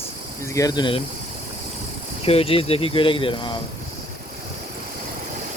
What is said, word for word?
Biz geri dönelim. Köyceğiz'deki göle gidelim abi.